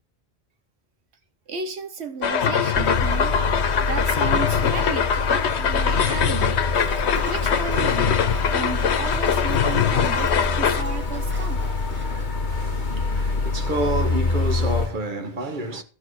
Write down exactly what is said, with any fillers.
Asian civilization, huh? That sounds very academic. Which part of it? I'm always looking for good historical stuff. It's called Echoes of uh, Empires.